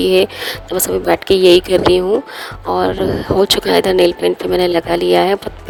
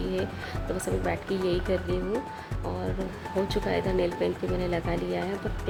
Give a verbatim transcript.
है, तो बस अभी बैठ के यही कर रही हूँ। और हो चुका है, इधर नेल पेंट पे मैंने लगा लिया है।